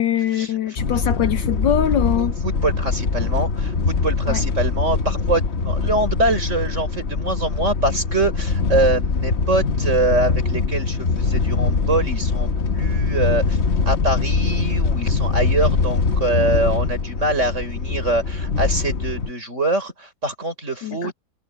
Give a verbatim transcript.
Tu, tu penses à quoi, du football ou... Football principalement, football principalement. Ouais. Parfois, le handball, je- j'en fais de moins en moins parce que euh, mes potes euh, avec lesquels je faisais du handball, ils sont plus euh, à Paris ou ils sont ailleurs, donc euh, on a du mal à réunir euh, assez de, de joueurs. Par contre, le foot, D'accord.